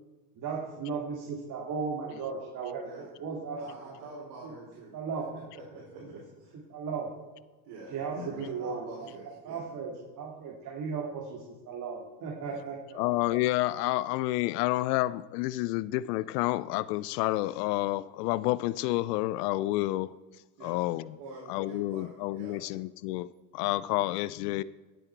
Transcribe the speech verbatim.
That's lovely sister. Oh my gosh. Now, what's that? Sister Love. Sister Love. Yeah. She has to be the one. Alfred, Alfred, can you help us with Sister Love? uh, yeah. I, I mean, I don't have. This is a different account. I could try to. Uh, if I bump into her, I will. Uh, I will. I will mention to her. I'll call S J.